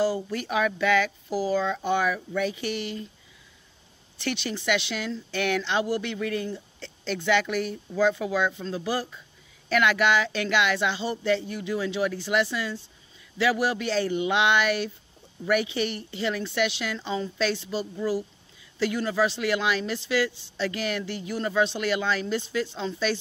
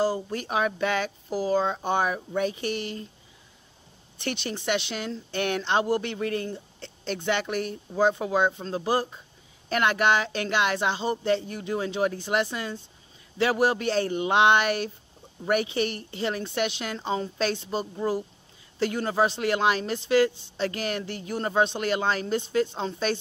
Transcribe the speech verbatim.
So we are back for our Reiki teaching session, and I will be reading exactly word for word from the book. And I got and guys, I hope that you do enjoy these lessons. There will be a live Reiki healing session on Facebook group, The Universally Aligned Misfits. Again, The Universally Aligned Misfits on Facebook.